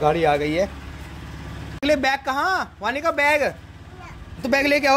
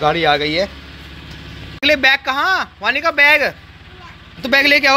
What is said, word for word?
गाड़ी आ गई है। ले बैग कहाँ? वानी का बैग, तो बैग लेके आओ।